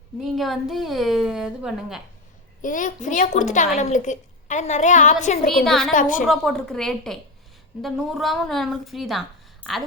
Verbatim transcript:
நீங்கள் வந்து இது பண்ணுங்கள். இது ஃப்ரீயாக கொடுத்துட்டாங்க நம்மளுக்கு. ஆனால் நிறைய ஆப்ஷன் ஃப்ரீ தான். ஆனால் நூறுரூவா போட்டிருக்கு ரேட்டே. இந்த நூறுரூவாவும் நம்மளுக்கு ஃப்ரீ தான். அது